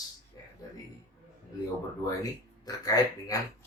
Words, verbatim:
ya, dari beliau berdua ini terkait dengan